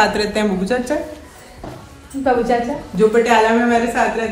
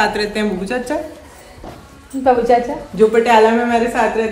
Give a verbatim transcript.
साथ रहते हैं वो चाचा, जो पटियाला में मेरे साथ रहते